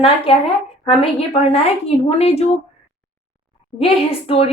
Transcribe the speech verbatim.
ना क्या है, हमें ये पढ़ना है कि इन्होंने जो ये हिस्टोरी